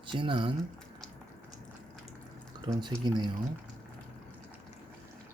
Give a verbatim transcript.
진한 그런 색이네요.